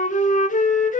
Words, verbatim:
(no speech)